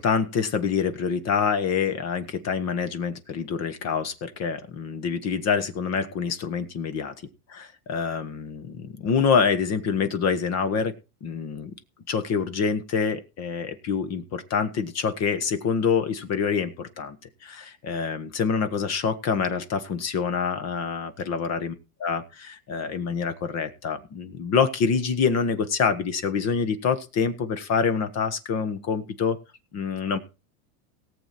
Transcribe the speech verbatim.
Importante stabilire priorità e anche time management per ridurre il caos, perché, mhmm, devi utilizzare secondo me alcuni strumenti immediati. Uhm, uno è ad esempio il metodo Eisenhower, mhmm, ciò che è urgente è è più importante di ciò che secondo i superiori è importante. Ehm, sembra una cosa sciocca, ma in realtà funziona, uhm, per lavorare in maniera ehm, in maniera corretta. Mhmm, blocchi rigidi e non negoziabili: se ho bisogno di tot tempo per fare una task, un compito, mhmm, non